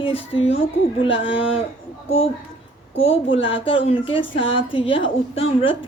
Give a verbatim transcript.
स्त्रियों को बुला को को बुलाकर उनके साथ यह उत्तम व्रत